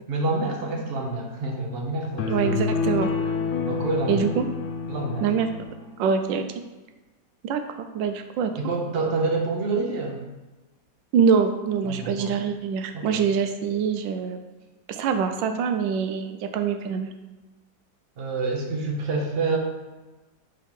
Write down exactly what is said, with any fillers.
Mais la mer, ça reste la mer. La mer, ça reste Ouais, la mer. exactement. Donc, ouais, la Et mer. du coup, La mer. la mer. Ok, ok. D'accord. Bah, du coup, à Et toi. quoi, t'a- t'avais répondu la rivière? Non, non, moi, Ah, j'ai pas dit la d'accord. rivière. Moi, j'ai Ok. déjà essayé. Je... Ça va, ça va, mais il n'y a pas mieux que la mer. Euh, est-ce que tu préfères